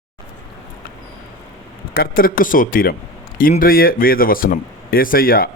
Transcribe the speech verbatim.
கர்த்தருக்கு சோத்திரம். இன்றைய வேதவசனம் ஏசாயா